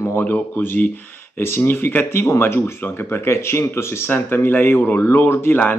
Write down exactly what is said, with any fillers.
in modo così eh, significativo ma giusto, anche perché centosessantamila euro lordi l'anno